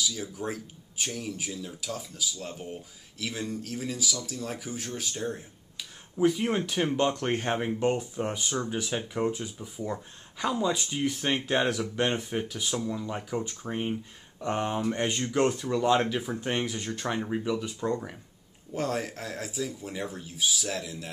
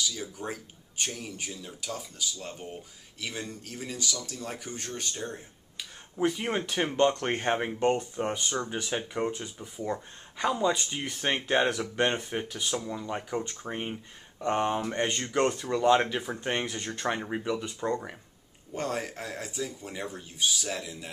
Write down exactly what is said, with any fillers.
see a great change in their toughness level, even even in something like Hoosier Hysteria. With you and Tim Buckley having both uh, served as head coaches before, how much do you think that is a benefit to someone like Coach Crean um, as you go through a lot of different things as you're trying to rebuild this program? Well, I, I think whenever you've sat in that